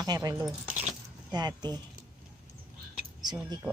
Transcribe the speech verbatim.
Kerelo dati. So, di ko